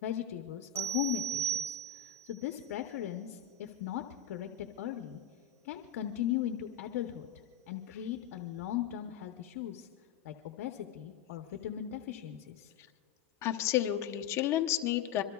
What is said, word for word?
vegetables, or homemade dishes. So, this preference, if not corrected early, can continue into adulthood and create a long-term health issues like obesity or vitamin deficiencies. Absolutely. Children need guidance